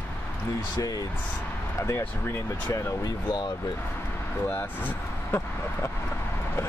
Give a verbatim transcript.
New shades. I think I should rename the channel We Vlog with glasses.